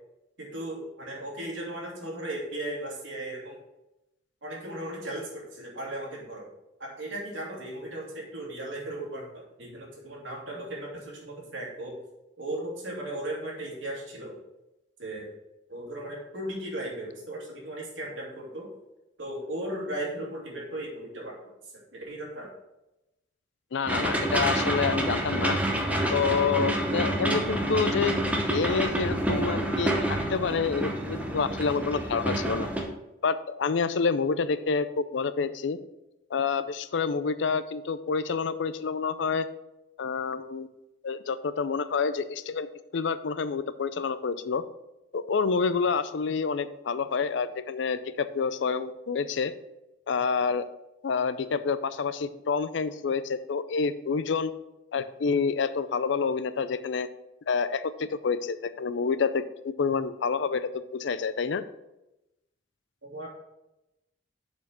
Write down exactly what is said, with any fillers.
কিন্তু মানে ওকে এই জন্য মানে হচ্ছে ধরো এফবিআই বা সিআই এরকম অনেকে মোটামুটি চ্যালেঞ্জ করতেছে যে পারলে আমাকে ধরো। আর এটা কি জানো যে এই মুভিটা হচ্ছে একটু রিয়েল লাইফের উপর বানানো। এখানে হচ্ছে তোমার নামটা লোকের নামটা ছিল সম্ভবত ফ্র্যাঙ্ক। ও ওর হচ্ছে মানে ওর এরকম একটা ইতিহাস ছিল যে ও ধরো মানে প্রোডিজি লাইফে বুঝতে পারছো, কিন্তু অনেক স্ক্যাম ট্যাম করতো। তো ওর লাইফের উপর ডিপেন্ড করে এই মুভিটা বানানো হচ্ছে। এটা কি জানতাম? না না না, এটা আসলে আমি জানতাম না। তো এরকম তো যে এরকম আর কি থাকতে পারে এরকম কিন্তু আসলে আমার কোনো ধারণা ছিল না। বাট আমি আসলে মুভিটা দেখে খুব মজা পেয়েছি। আহ, বিশেষ করে মুভিটা কিন্তু পরিচালনা করেছিল মনে হয়, আম, যতটা মনে হয় যে স্টিভেন স্পিলবার্গ মনে হয় মুভিটা পরিচালনা করেছিল। তো ওর মুভিগুলো আসলে অনেক ভালো হয়, আর যেখানে ডিকাপ্রিও স্বয়ং রয়েছে, আর আহ, ডিকাপ্রিওর পাশাপাশি টম হ্যাঙ্কস রয়েছে। তো এই দুইজন আর কি এত ভালো ভালো অভিনেতা যেখানে আহ, একত্রিত হয়েছে, যেখানে মুভিটাতে কি পরিমাণ ভালো হবে এটা তো বোঝাই যায়, তাই না? তোমার